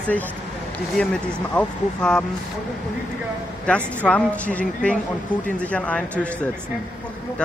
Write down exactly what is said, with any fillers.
Die wir mit diesem Aufruf haben, dass Trump, Xi Jinping und Putin sich an einen Tisch setzen.